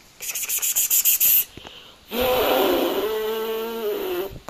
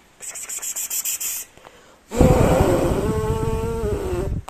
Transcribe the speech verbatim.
(no speech)